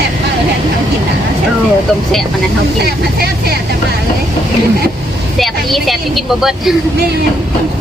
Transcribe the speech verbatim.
แซ่บมาแทนเขากินอ่ะเออต้มแซ่บมันนั้นเขากินแซ่บมาแซ่บแซ่บจังเลยแซ่บดีแซ่บที่กินบ่เบิด